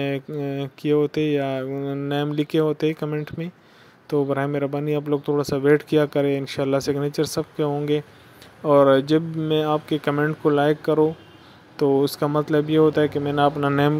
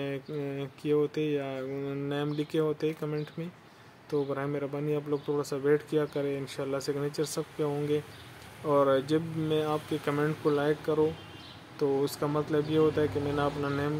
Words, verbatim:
किए होते या नाम लिखे होते कमेंट में, तो बराए मेहरबानी आप लोग थोड़ा सा वेट किया करें, इंशाल्लाह सिग्नेचर सबके होंगे। और जब मैं आपके कमेंट को लाइक करूँ तो उसका मतलब ये होता है कि मैंने अपना नेम